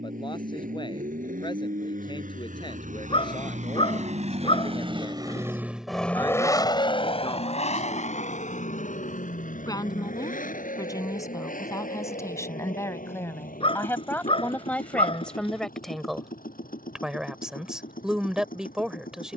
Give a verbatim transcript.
but lost his way, and presently came to a tent where he saw an old man standing at the entrance. Grandmother? Virginia spoke without hesitation and very clearly. I have brought one of my friends from the rectangle. By her absence, loomed up before her till she